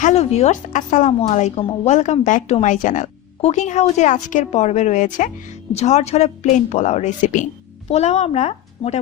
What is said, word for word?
Hello viewers, আসসালামু আলাইকুম, welcome back to my channel. Cooking হাউজের আজকের পর্বে রয়েছে ঝরঝরে প্লেন পোলাও রেসিপি। পোলাও আমরা